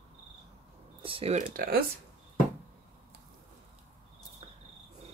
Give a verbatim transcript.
See what it does.